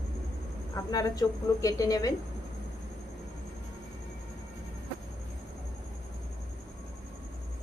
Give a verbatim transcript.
আপনারা চোখগুলো কেটে নেবেন।